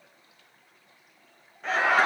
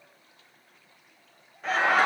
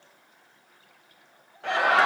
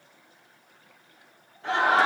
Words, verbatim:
(no speech)